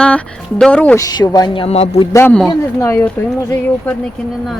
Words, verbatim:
на дорощування, мабуть, да, ма? Я не знаю, то може його парники не треба.